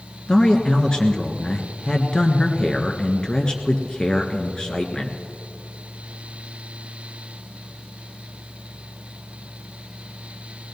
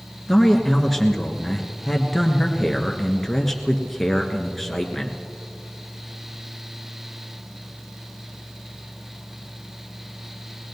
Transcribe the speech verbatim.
Darya Alexandrovna had done her hair and dressed with care and excitement.